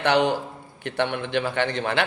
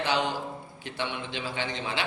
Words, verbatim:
tahu kita menerjemahkan gimana,